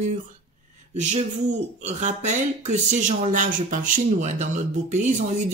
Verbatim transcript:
Je vous rappelle que ces gens-là, je parle chez nous, hein, dans notre beau pays, ils ont eu